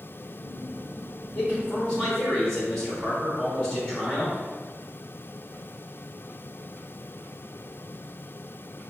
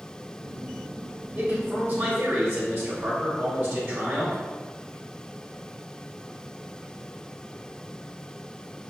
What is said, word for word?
It confirms my theory, said Mister Harper, almost in triumph.